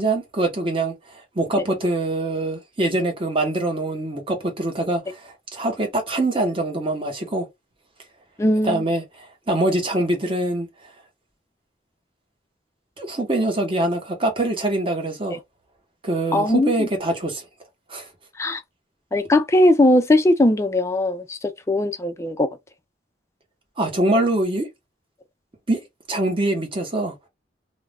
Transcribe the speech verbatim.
그냥 그것도 그냥 네. 모카포트 예전에 그 만들어 놓은 모카포트로다가 네. 하루에 딱 한 잔 정도만 마시고 음. 그다음에 나머지 장비들은 후배 녀석이 하나가 카페를 차린다 그래서 네. 그 아. 후배에게 다 줬습니다. 아니 카페에서 쓰실 정도면 진짜 좋은 장비인 것 같아요. 아 정말로 이 미 장비에 미쳐서